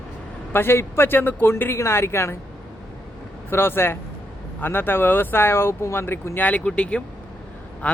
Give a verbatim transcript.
പക്ഷെ ഇപ്പം ചെന്ന് കൊണ്ടിരിക്കുന്ന ആർക്കാണ് ഫിറോസെ? അന്നത്തെ വ്യവസായ വകുപ്പ് മന്ത്രി കുഞ്ഞാലിക്കുട്ടിക്കും